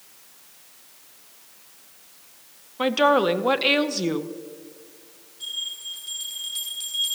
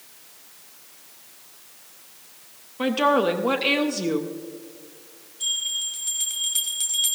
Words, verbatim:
My darling, what ails you?